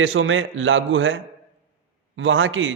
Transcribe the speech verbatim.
देशों में लागू है। वहाँ की